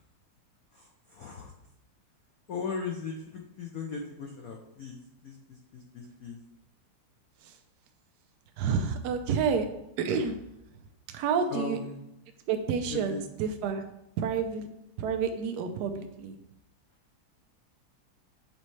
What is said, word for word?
For one reason, look, please don't get emotional. Please, please, please, please, please, please. Okay. How do you Um, expectations okay. differ private, privately or publicly?